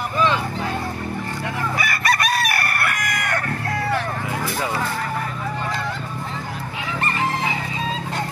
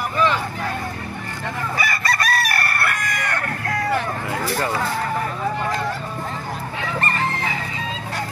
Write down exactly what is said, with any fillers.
Nah, ini tahu.